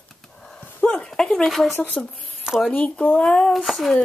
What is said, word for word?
Look, I can make myself some funny glasses.